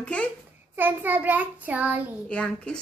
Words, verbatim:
Anche? Senza braccioli. E anche